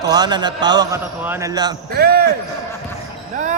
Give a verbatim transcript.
Katotohanan at pawang katotohanan lang.